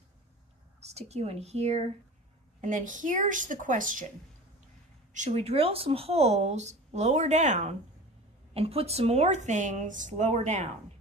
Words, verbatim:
Stick you in here. And then here's the question. Should we drill some holes lower down and put some more things lower down?